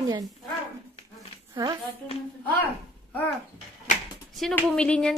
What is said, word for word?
Yan. Ha? Sino bumili niyan?